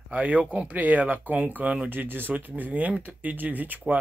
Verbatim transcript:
Aí eu comprei ela com um cano de dezoito milímetros e de vinte e quatro.